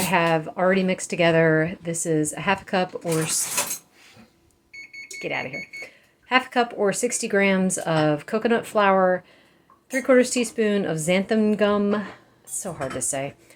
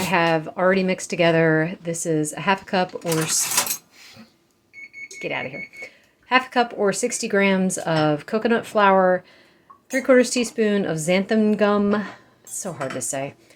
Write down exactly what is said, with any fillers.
I have already mixed together. This is a half a cup or... Get out of here. Half a cup or sixty grams of coconut flour, three quarters teaspoon of xanthan gum. It's so hard to say.